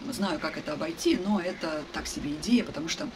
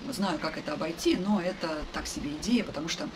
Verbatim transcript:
знаю, как это обойти, но это так себе идея, потому что